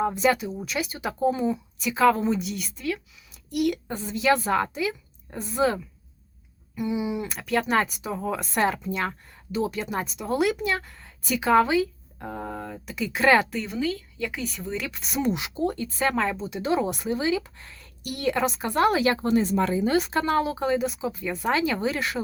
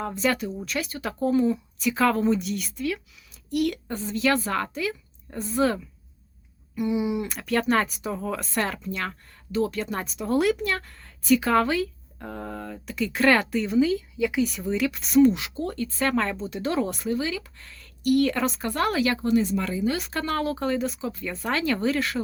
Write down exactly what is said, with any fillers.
взяти участь у такому цікавому дійстві і зв'язати з п'ятнадцятого серпня до п'ятнадцятого липня цікавий, такий креативний якийсь виріб в смужку, і це має бути дорослий виріб. І розказала, як вони з Мариною з каналу Калейдоскоп В'язання вирішили